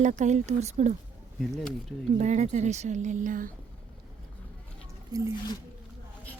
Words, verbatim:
ಎಲ್ಲ ಕೈಲಿ ತೋರಿಸ್ಬಿಡು. ಬೇಡ ತರೇಶ ಅಲ್ಲೆಲ್ಲ